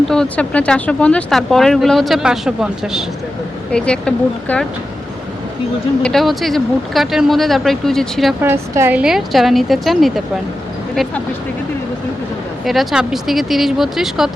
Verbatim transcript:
তো হচ্ছে আপনার চারশো পঞ্চাশ, তারপরেরগুলো হচ্ছে পাঁচশো পঞ্চাশ। এই যে একটা বুট কাট, এটা হচ্ছে এই যে বুট কাটের মধ্যে, তারপর একটু যে ছিঁড়াফাড়া স্টাইলের, যারা নিতে চান নিতে পারেন। এটা ছাব্বিশ থেকে তিরিশ বত্রিশ, কত?